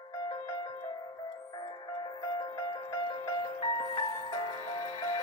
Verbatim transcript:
(no speech)